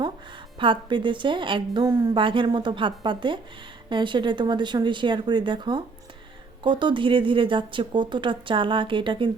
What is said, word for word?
ভাত পেতেছে, একদম বাঘের মতো ভাত পাতে, সেটাই তোমাদের সঙ্গে শেয়ার করে। দেখো কত ধীরে ধীরে যাচ্ছে, কতটা চালাক। এটা কিন্তু